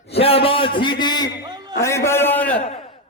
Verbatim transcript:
Shahbaz Sidhi